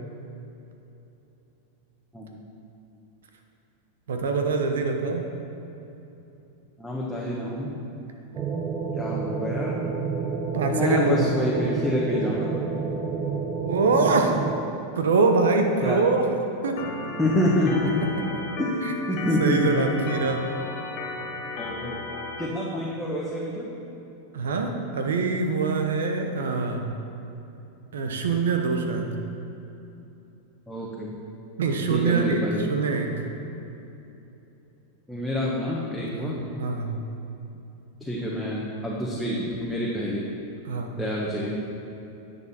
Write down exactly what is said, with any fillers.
बता बता जल्दी बता। हाँ बता ही रहा हूँ। क्या होगा यार? पाँच मैं सेकंड बस वही पे खीरे पे जाऊंगा। ओ प्रो भाई क्या? प्रो। सही जवाब खीरा। चलो, कितना पॉइंट हुआ वैसे अभी तक? हाँ अभी हुआ है आ, आ, शून्य दो शायद। ओके। नहीं ठीक है शून्य मेरी एक बारी। शून्य एक। मेरा ना एक हुआ। हाँ ठीक है, मैं अब दूसरी मेरी पहेली हाँ। तैयार हो जाइए।